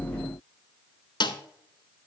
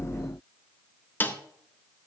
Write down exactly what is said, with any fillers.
(no speech)